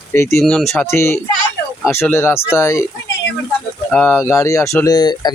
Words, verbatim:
এই তিনজন সাথী আসলে রাস্তায় গাড়ি আসলে